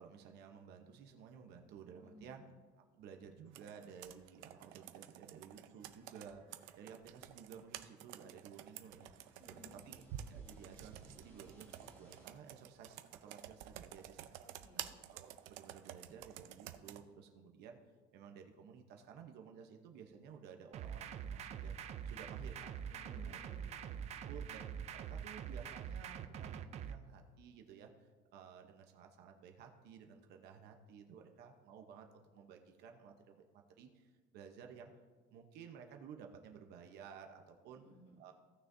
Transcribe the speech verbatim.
kalau misalnya membantu sih semuanya membantu, dalam artian aku belajar juga dari apa dari YouTube juga, dari aplikasi juga Mix itu ada Duolingo ya, tapi ya, jadi aja jadi Duolingo cuma buat karena exercise atau latihan saja aja sih. Benar-benar belajar dari YouTube, terus kemudian memang dari komunitas, karena di komunitas itu biasanya udah ada orang yang sudah mahir kan, tapi biasanya dengan hati gitu ya, uh, dengan sangat-sangat baik hati, dengan kerendahan hati itu mereka mau banget untuk membagikan materi-materi belajar yang mungkin mereka dulu dapatnya berbayar ataupun uh,